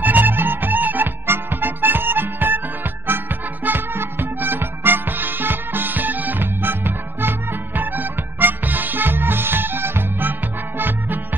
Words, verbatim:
(no speech)